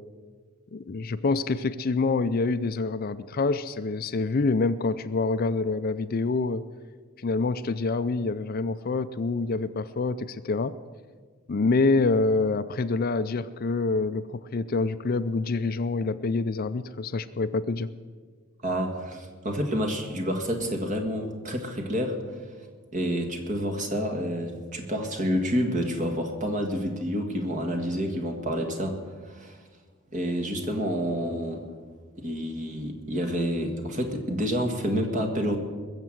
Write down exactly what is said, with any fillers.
Je pense qu'effectivement, il y a eu des erreurs d'arbitrage, c'est c'est vu et même quand tu vas regarder la la vidéo, heu, finalement tu te dis: «Ah oui, il y avait vraiment faute» ou «Il y avait pas faute» et cetera. Mais heu, après de là à dire que, heu, le propriétaire du club ou le dirigeant, il a payé des arbitres, ça je pourrais pas te dire. Ah, en fait, le match du Barça, c'est vraiment très très clair. Et tu peux voir ça, euh, tu pars sur YouTube, tu vas voir pas mal de vidéos qui vont analyser, qui vont parler de ça. Et justement, on- il il y avait... En fait, déjà, on fait même pas appel au